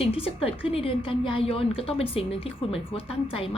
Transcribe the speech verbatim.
สิ่งที่จะเกิดขึ้นในเดือนกันยายนก็ต้องเป็นสิ่งหนึ่งที่คุณเหมือนคุณว่าตั้งใจ